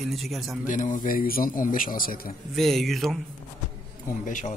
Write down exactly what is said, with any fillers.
Elini çekersen ben. Gene o V yüz on on beş A S T. V yüz on on beş A S T.